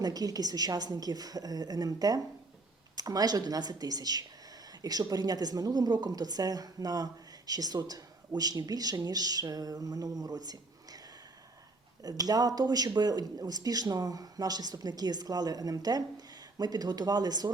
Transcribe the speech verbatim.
На кількість учасників ен ем те майже одинадцять тисяч. Якщо порівняти з минулим роком, то це на шістсот учнів більше, ніж в минулому році. Для того, щоб успішно наші вступники склали ен ем те, ми підготували сорок